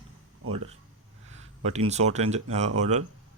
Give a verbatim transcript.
order. But in short range uh, order,